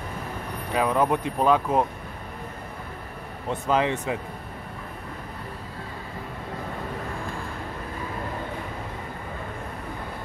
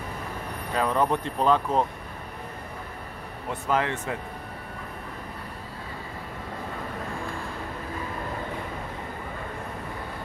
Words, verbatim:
Evo, roboti polako osvajaju svet.